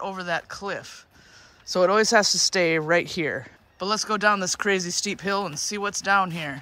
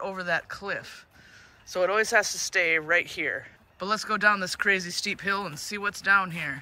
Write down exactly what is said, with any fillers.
over that cliff. So it always has to stay right here. But let's go down this crazy steep hill and see what's down here.